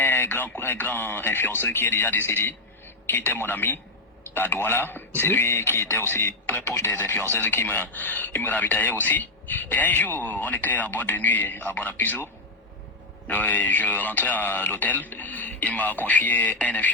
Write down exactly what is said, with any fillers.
Un grand, un grand influenceur qui est déjà décédé, qui était mon ami, à Douala. C'est mmh. lui qui était aussi très proche des influenceurs qui me, il me ravitaillait aussi. Et un jour, on était en boîte de nuit à Bonapiso. Je rentrais à l'hôtel. Il m'a confié un influenceur.